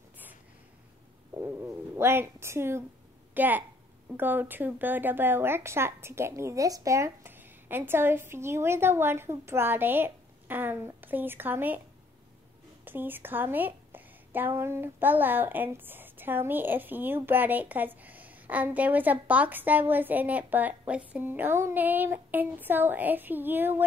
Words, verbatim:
went to get go to Build-A-Bear Workshop to get me this bear. And so if you were the one who brought it, um, please comment, please comment down below and tell me if you brought it, because um, there was a box that was in it but with no name. And so if you were